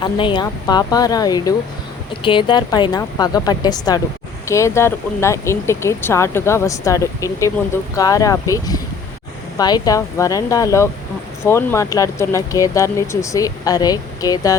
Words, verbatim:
అన్నయ్య పాపారాయుడు కేదార్ పైన పగ పట్టేస్తాడు. కేదార్ ఉన్న ఇంటికి చాటుగా వస్తాడు. ఇంటి ముందు కారు ఆపి బయట వరండాలో ఫోన్ మాట్లాడుతున్న కేదార్ని చూసి, అరే కేదార్,